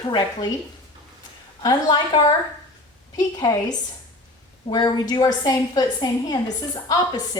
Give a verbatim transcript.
correctly. Unlike our P case, where we do our same foot, same hand, this is opposite.